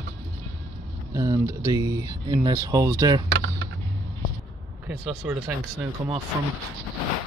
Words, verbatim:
and the inlet hose there. Okay, so that's where the tanks now come off from.